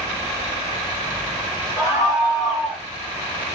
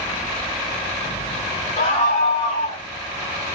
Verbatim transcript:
(no speech)